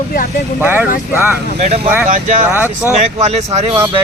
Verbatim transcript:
भी आते हैं, मैडम गांजा स्मैक वाले सारे वहाँ